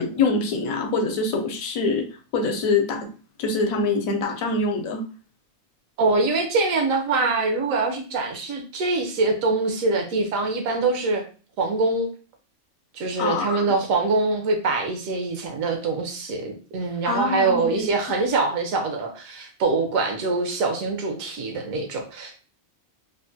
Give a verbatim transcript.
用品啊，或者是首饰，或者是打，就是他们以前打仗用的。哦，因为这边的话，如果要是展示这些东西的地方，一般都是皇宫，就是他们的啊皇宫会摆一些以前的东西，嗯，然后还啊，有一些很小很小的博物馆，就小型主题的那种。